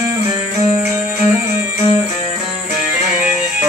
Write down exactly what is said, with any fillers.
(no speech)